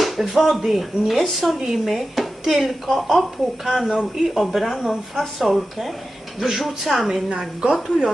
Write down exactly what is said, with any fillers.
wody nie solimy, tylko opłukaną i obraną fasolkę wrzucamy na gotującą